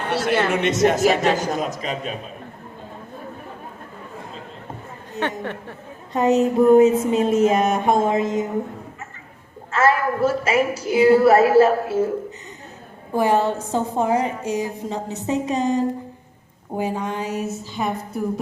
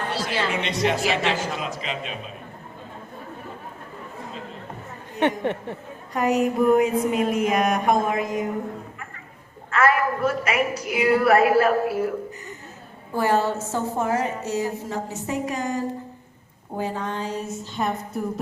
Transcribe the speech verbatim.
Indonesia saja jelaskannya, Pak. Hi Ibu, it's Melia. How are you? I'm good, thank you. I love you. Well, so far, if not mistaken, when I have to